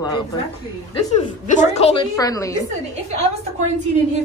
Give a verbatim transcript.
Wow, exactly. This is this is COVID friendly. Listen, if I was to quarantine in here